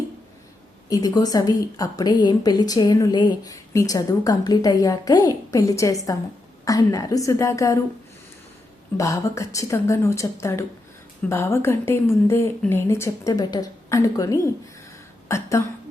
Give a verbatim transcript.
ఇదిగో సవి, అప్పుడే ఏం పెళ్లి చేయనులే, నీ చదువు కంప్లీట్ అయ్యాకే పెళ్లి చేస్తాము అన్నారు సుధాగారు. బావ ఖచ్చితంగా నో చెప్తాడు, బావ కంటే ముందే నేనే చెప్తే బెటర్ అనుకొని, అత్త